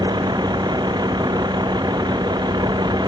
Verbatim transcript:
(no speech)